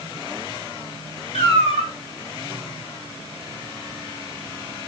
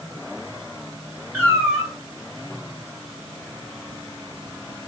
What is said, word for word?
(no speech)